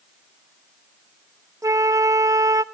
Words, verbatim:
(no speech)